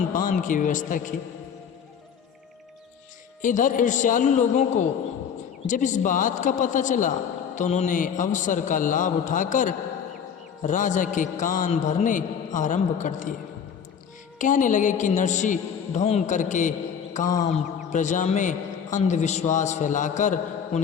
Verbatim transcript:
पान की व्यवस्था की। इधर ईर्ष्यालु लोगों को जब इस बात का पता चला तो उन्होंने अवसर का लाभ उठाकर राजा के कान भरने आरंभ कर दिए। कहने लगे कि नरसी ढोंग करके काम प्रजा में अंधविश्वास फैलाकर उन्हें